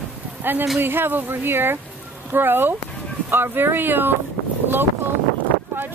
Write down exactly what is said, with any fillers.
And then we have over here Grow, our very own local